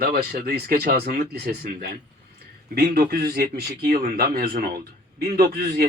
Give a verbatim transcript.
başladığı İskeç Azınlık Lisesi'nden bin dokuz yüz yetmiş iki yılında mezun oldu. bin dokuz yüz